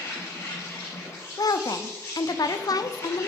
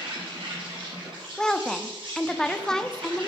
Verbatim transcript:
Well then, and the butterflies and the